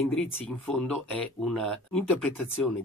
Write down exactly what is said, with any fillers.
Endrizzi in fondo è una interpretazione